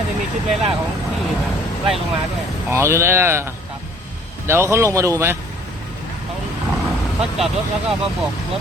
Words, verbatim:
จะมีชุดไล่ล่าของที่อื่นนะไล่ลงมาด้วยอ๋อชุดไล่ล่าครับเดี๋ยวเขาลงมาดูไหมเขาเขาจอดรถแล้วก็มาโบกรถ